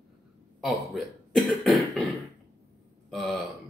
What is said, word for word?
off rip. um,